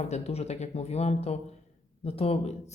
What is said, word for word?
naprawdę dużo, tak jak mówiłam, to, no to